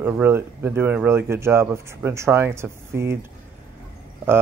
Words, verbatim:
really been doing a really good job. I've been trying to feed